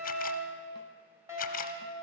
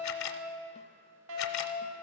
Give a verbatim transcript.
(no speech)